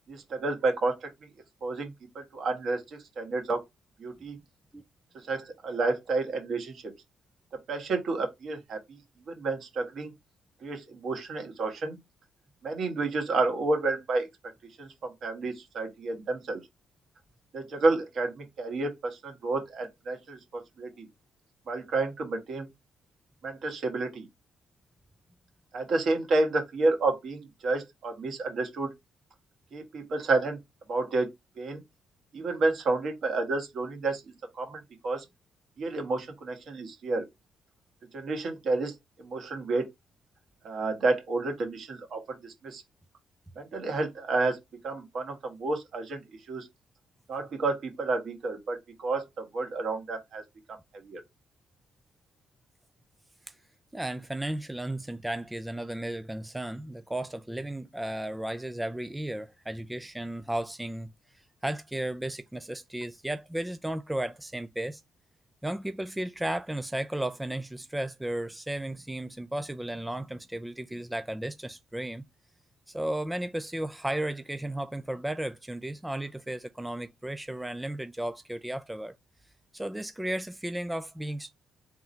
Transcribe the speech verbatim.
these struggles by constantly exposing people to unrealistic standards of beauty, success, uh, lifestyle, and relationships. The pressure to appear happy, even when struggling, creates emotional exhaustion. Many individuals are overwhelmed by expectations from family, society, and themselves. They juggle academic career, personal growth, and financial responsibility while trying to maintain mental stability. At the same time, the fear of being judged or misunderstood keep people silent about their pain. Even when surrounded by others, loneliness is the common because real emotional connection is rare. The generation carries emotional weight uh, that older generations often dismiss. Mental health has become one of the most urgent issues, not because people are weaker, but because the world around them has become heavier. Yeah, and financial uncertainty is another major concern. The cost of living uh, rises every year. Education, housing, healthcare, basic necessities, yet wages don't grow at the same pace. Young people feel trapped in a cycle of financial stress where saving seems impossible and long term stability feels like a distant dream. So many pursue higher education hoping for better opportunities only to face economic pressure and limited job security afterward. So this creates a feeling of being